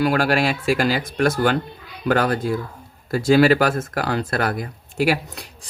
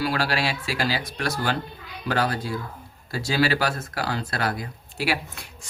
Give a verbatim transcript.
में गुणा करेंगे x second x plus one बराबर जीरो। तो ये मेरे पास इसका आंसर आ गया। ठीक है,